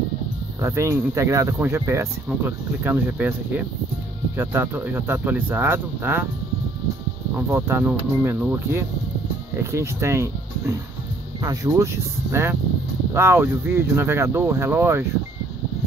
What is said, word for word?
Ela vem integrada com o G P S. Vamos clicar no G P S aqui. Já está já tá atualizado, tá? Vamos voltar no, no menu aqui. Aqui a gente tem ajustes, né? Áudio, vídeo, navegador, relógio,